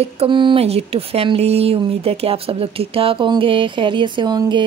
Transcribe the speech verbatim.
वालेकुम YouTube family, उम्मीद है कि आप सब लोग ठीक ठाक होंगे, खैरियत से होंगे।